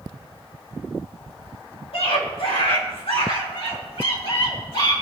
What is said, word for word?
(no speech)